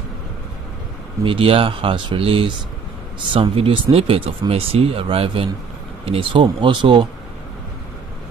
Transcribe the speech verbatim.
Media has released some video snippets of Messi arriving in his home. Also,